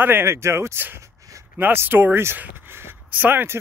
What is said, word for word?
Not anecdotes, not stories, scientific